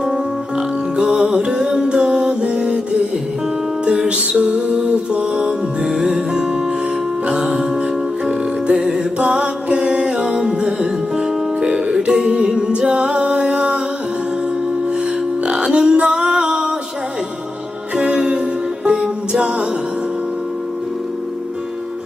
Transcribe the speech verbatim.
한 걸음 더 내디딜 수 없는 난 그대밖에 없는 그림자야. 나는 너의 그림자.